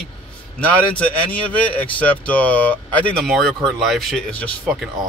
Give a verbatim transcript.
Not into any of it, except uh, I think the Mario Kart Live shit is just fucking awesome.